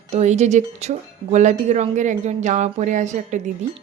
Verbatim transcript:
তো এই যে দেখছো গোলাপি রঙের একজন জামা পরে আছে একটা দিদি।